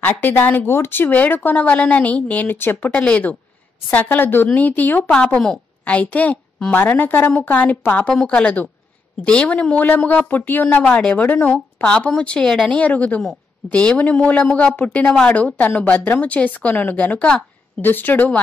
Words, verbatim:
అట్టిదాని గూర్చి వేడుకొనవలనని నేను చెప్పుటలేదు. సకల దుర్నీతియు పాపము, అయితే మరణకరము కాని పాపము కలదు. దేవుని మూలముగా పుట్టియున్నవాడెవడునూ పాపము చేయడని ఎరుగుదుము. దేవుని మూలముగా పుట్టినవాడు తన్ను భద్రము చేసుకొనును గనుక దుష్టుడు